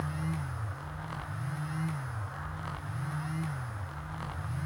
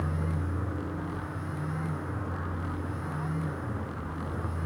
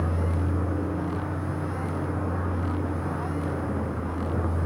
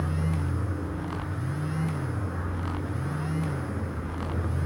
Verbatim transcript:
(no speech)